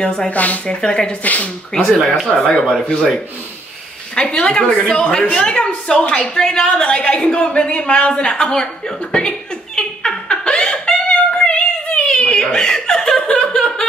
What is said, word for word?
feels like, honestly. I feel like I just did some crazy. Honestly, like that's what I like about it. It feels like I feel like I feel I'm like so I feel like I'm so hyped right now that like I can go a million miles an hour and feel crazy. I feel crazy. Oh my God.